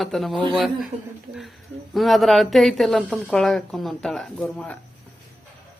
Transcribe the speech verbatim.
ನಮ್ಮ ಅವ್ವ ಅದ್ರ ಅಳತೆ ಐತಿಲ್ಲ ಅಂತಂದ್ ಕೊಳಗ ಹಾಕೊಂಡ್ ಹೊಂಟಾಳ ಗೋರ್ಮಾಳ.